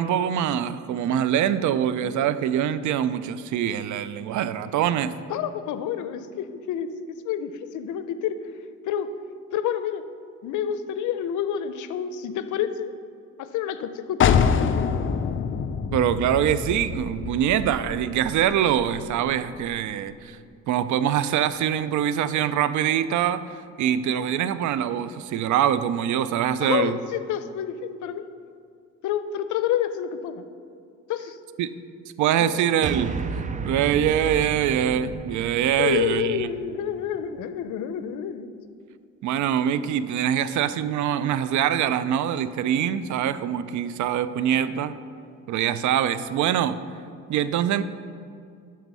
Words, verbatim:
un poco más, como más lento, porque sabes que yo no entiendo mucho, sí, el, el lenguaje de ratones. Ah, bueno, es que es, es muy difícil de admitir, pero, pero bueno, mira, me gustaría luego del show, si te parece, hacer una consecución. Pero claro que sí, puñeta, hay que hacerlo, ¿sabes? Que bueno, podemos hacer así una improvisación rapidita y te, lo que tienes que poner la voz así grave como yo, ¿sabes? Hacer el... Sí, no, es muy difícil para mí, pero, pero trataré de hacer lo que pueda. Entonces... Sí, puedes decir el... Yeah, yeah, yeah, yeah, yeah, yeah. Bueno, Mickey, tendrás que hacer así unos, unas gárgaras, ¿no? De Listerine, ¿sabes? Como aquí, ¿sabes? Puñeta. Pero ya sabes. Bueno, y entonces